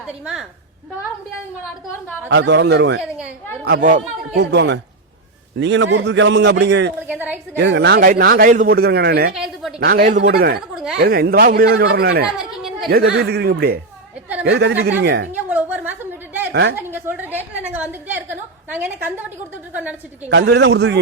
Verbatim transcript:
தெரியுமா? இந்த வாரம் முடியாதுங்க, அடுத்த வாரம் தாராளமா அடுத்த வாரம் தருவேன். அப்போ கூப்பிடுவாங்க. நீங்க என்ன கொடுத்து கிளம்புங்க அப்படிங்க. ஏங்க நான் கை நான் கையெழுத்து போட்டுக்கிறேங்க. நானு நான் கையெழுத்து போட்டுக்கிறேன். ஏங்க இந்த வாரம் முடியாதுன்னு சொல்றேன். நானு எதுக்கு கத்திட்டு இருக்கீங்க இப்படி? எதுக்கு கத்திட்டு இருக்கீங்க? ஒவ்வொரு மாசம் விட்டுட்டே இருக்காங்க. நீங்க சொல்ற டேட்ல நாங்க வந்துட்டே இருக்கணும். நாங்க என்ன கந்து வட்டி கொடுத்துட்டு இருக்கோம் நினைச்சிட்டு இருக்கீங்க? கந்து வட்டி தான் கொடுத்துருக்கீங்க.